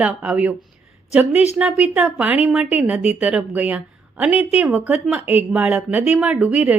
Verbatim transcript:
પ્રસ્તાવ આવ્યો. જગદીશના પિતા પાણી માટે નદી તરફ ગયા અને તે વખતમાં એક બાળક નદીમાં ડૂબી રહ્યું